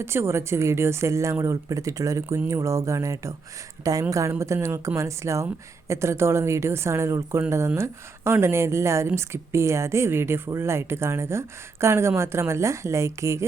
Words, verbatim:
കുറച്ച് കുറച്ച് വീഡിയോസ് എല്ലാം കൂടി ഉൾപ്പെടുത്തിയിട്ടുള്ള ഒരു കുഞ്ഞു വ്ളോഗാണ് കേട്ടോ. ടൈം കാണുമ്പോൾ തന്നെ നിങ്ങൾക്ക് മനസ്സിലാവും എത്രത്തോളം വീഡിയോസാണ് ഇതിൽ ഉൾക്കൊണ്ടതെന്ന്. അതുകൊണ്ട് തന്നെ എല്ലാവരും സ്കിപ്പ് ചെയ്യാതെ വീഡിയോ ഫുള്ളായിട്ട് കാണുക കാണുക മാത്രമല്ല ലൈക്ക് ചെയ്യുക,